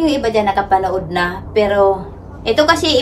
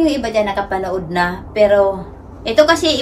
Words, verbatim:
Yung iba dyan nakapanood na, pero ito kasi